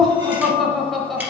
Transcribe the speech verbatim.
(no speech)